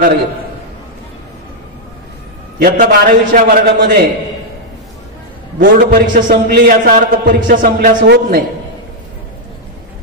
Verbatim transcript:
इयत्ता बारावीच्या वर्गामध्ये बोर्ड परीक्षा संपली याचा अर्थ परीक्षा संपल्यास होत नाही।